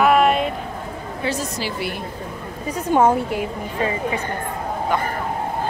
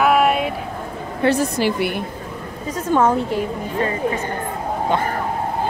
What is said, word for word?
Here's a Snoopy. This is Molly gave me for Christmas. Oh.